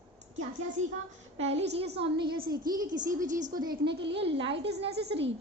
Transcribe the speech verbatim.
क्या क्या सीखा? पहली चीज़ तो हमने ये सीखी कि किसी भी चीज़ को देखने के लिए लाइट इज़ नेसेसरी।